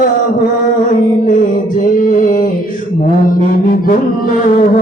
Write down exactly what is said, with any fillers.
হইলে যে মুমিন গুণ